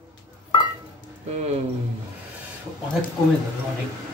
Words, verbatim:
অনেক কমে যাবে, অনেক।